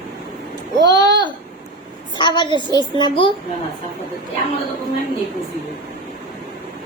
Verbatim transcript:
ও সাবাদে শেষ না বু না সাবাদে আমরা তো কোন নেই পুষিবে